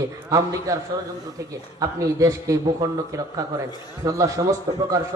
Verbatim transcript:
আমেরিকার ষড়যন্ত্র থেকে আপনি এই দেশকে ভূখণ্ডকে রক্ষা করেন আল্লাহ। সমস্ত প্রকার